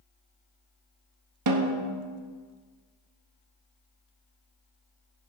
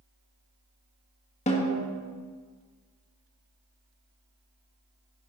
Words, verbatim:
(no speech)